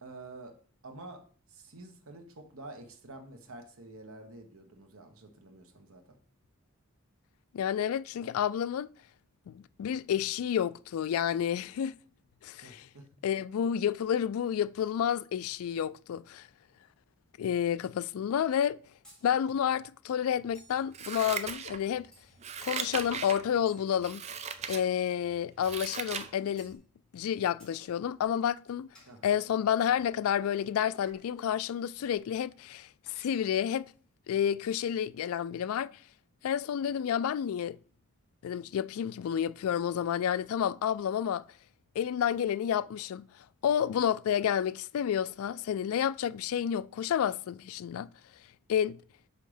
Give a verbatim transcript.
Ee, ama siz hani çok daha ekstrem ve sert seviyelerde ediyordunuz yanlış hatırlamıyorsam zaten. Yani evet, çünkü ablamın bir eşiği yoktu. Yani e, bu yapılır bu yapılmaz eşiği yoktu e, kafasında ve ben bunu artık tolere etmekten bunaldım. Hani hep konuşalım, orta yol bulalım, e, anlaşalım, edelimci yaklaşıyordum. Ama baktım en son ben her ne kadar böyle gidersem gideyim karşımda sürekli hep sivri, hep e, köşeli gelen biri var. En son dedim ya ben niye dedim yapayım ki bunu, yapıyorum o zaman. Yani tamam ablam ama elimden geleni yapmışım. O bu noktaya gelmek istemiyorsa seninle yapacak bir şeyin yok. Koşamazsın peşinden. E,